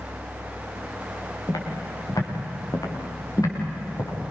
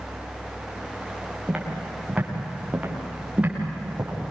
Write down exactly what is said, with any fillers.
(no speech)